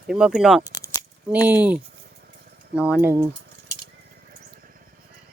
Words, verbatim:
เห็นบ่พี่น้องนี่หน่อหนึ่ง